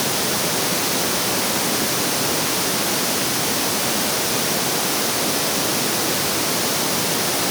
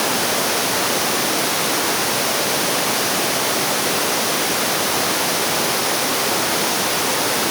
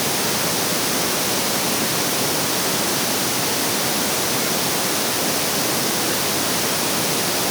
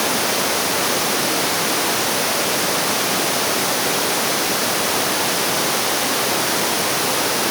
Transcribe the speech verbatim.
(no speech)